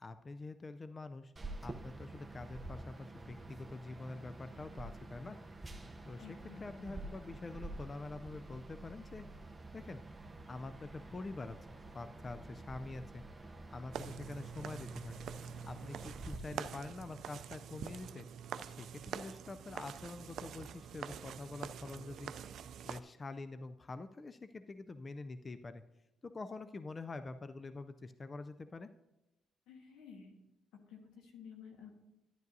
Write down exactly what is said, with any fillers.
আপনি যেহেতু একজন মানুষ, আপনার তো আসলে কাজের পাশাপাশি ব্যক্তিগত জীবনের ব্যাপারটাও তো আছে, তাই না? তো সেক্ষেত্রে আপনি হয়তোবা বিষয়গুলো খোলামেলাভাবে বলতে পারেন যে, "দেখেন, আমার তো একটা পরিবার আছে, বাচ্চা আছে, স্বামী আছে। আমাকে তো সেখানে সময় দিতে হয়। আপনি কি একটু চাইলে পারেন না আমার কাজটা কমিয়ে দিতে?" সেক্ষেত্রে যদি আসলে আপনার আচরণগত বৈশিষ্ট্য এবং কথা বলার ধরন যদি বেশ শালীন এবং ভালো থাকে, সেক্ষেত্রে কিন্তু মেনে নিতেই পারে। তো কখনো কি মনে হয় ব্যাপারগুলো এভাবে চেষ্টা করা যেতে পারে? হ্যাঁ, আপনার কথা শুনে আমার আ